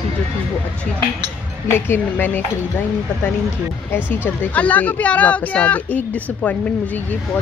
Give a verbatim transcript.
जो थी वो अच्छी थी, लेकिन मैंने ख़रीदा ही नहीं, पता नहीं क्यों, ऐसे ही चलते चलते वापस आ गए। एक डिसअपॉइंटमेंट मुझे ये बहुत